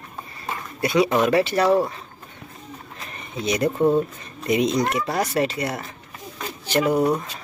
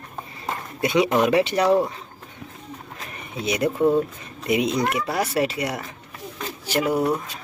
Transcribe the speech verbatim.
कहीं और बैठ जाओ। ये देखो बेबी इनके पास बैठ गया। चलो